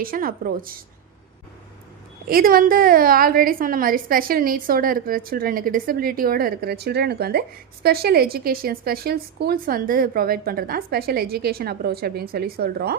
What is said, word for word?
Approach. இது வந்து already சொன்ன மாதிரி ஸ்பெஷல் நீட்ஸோடு இருக்கிற சில்ட்ரனுக்கு, டிசபிலிட்டியோடு இருக்கிற சில்ட்ரனுக்கு வந்து ஸ்பெஷல் எஜுகேஷன், ஸ்பெஷல் ஸ்கூல்ஸ் வந்து ப்ரொவைட் பண்ணுறது தான் ஸ்பெஷல் எஜுகேஷன் அப்ரோச் அப்படின்னு சொல்லி சொல்கிறோம்.